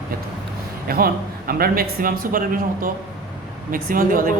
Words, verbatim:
এত এখন আমরা ম্যাক্সিমাম সুপারপজিশন হতো ম্যাক্সিমাম দেওয়া